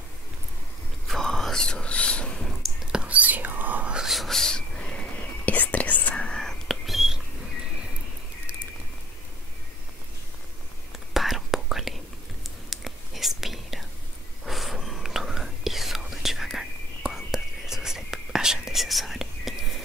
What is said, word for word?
nervosos, ansiosos, estressados. Para um pouco ali, respira fundo e solta devagar quantas vezes você achar necessário.